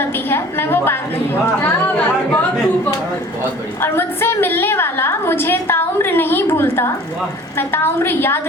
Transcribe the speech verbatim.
होती है, मैं वो बात नहीं और मुझसे मिलने वाला मुझे ताउम्र नहीं भूलता, मैं ताउम्र याद